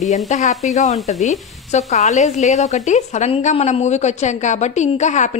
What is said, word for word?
ఎంత హ్యాపీగా ఉంటుంది. సో కాలేజ్ లేదు ఒకటి, సడన్గా మన మూవీకి వచ్చాం కాబట్టి ఇంకా హ్యాపీ.